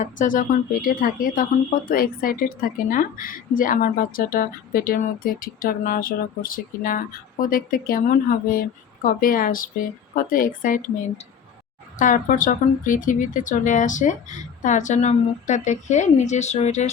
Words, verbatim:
বাচ্চা যখন পেটে থাকে তখন কত এক্সাইটেড থাকে না, যে আমার বাচ্চাটা পেটের মধ্যে ঠিকঠাক নড়াচড়া করছে কি না, ও দেখতে কেমন হবে, কবে আসবে, কত এক্সাইটমেন্ট। তারপর যখন পৃথিবীতে চলে আসে তার জন্য মুখটা দেখে নিজের শরীরের